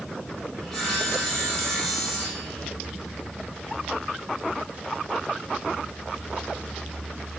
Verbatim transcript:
(no speech)